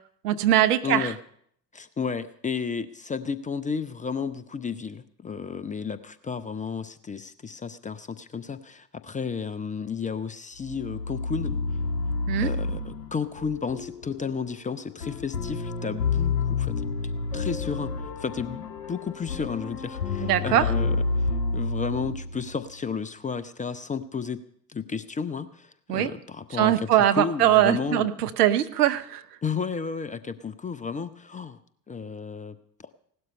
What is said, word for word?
On te met à l'écart. Ouais. Ouais et ça dépendait vraiment beaucoup des villes, heu, mais la plupart vraiment c'était c'était ça, c'était un ressenti comme ça. Après, hem, il y a aussi, heu, Cancun. Heu, Mmh. Cancun par contre c'est totalement différent, c'est très festif, tu as beaucoup enfin tu es tu es très serein, enfin tu es beaucoup plus serein je veux dire. D'accord. Heu, vraiment tu peux sortir le soir et cetera sans te poser de questions, hein. Oui, Heu, par rapport à sans pas avoir Acapulco peur, heu, peur d vraiment pour ta vie quoi. Ouais, ouais, ouais, Acapulco vraiment, heu, pouah!